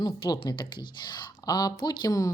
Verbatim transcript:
ну, плотний такий. А потім